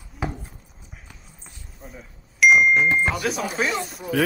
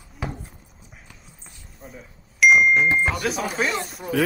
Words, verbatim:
Right there. Okay. Oh, this on film? Yeah.